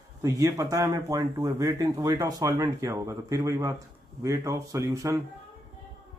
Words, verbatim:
तो ये पता है हमें पॉइंट टू है। Wait in weight of solvent क्या होगा, तो फिर वही बात, वेट ऑफ सोल्यूशन